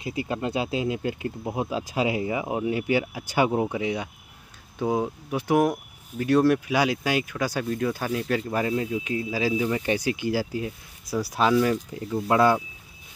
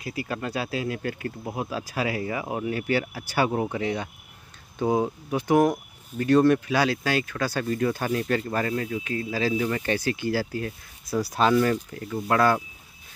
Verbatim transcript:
खेती करना चाहते हैं नेपियर की तो बहुत अच्छा रहेगा और नेपियर अच्छा ग्रो करेगा। तो दोस्तों वीडियो में फ़िलहाल इतना एक छोटा सा वीडियो था नेपियर के बारे में, जो कि नरेंद्र में कैसे की जाती है। संस्थान में एक बड़ा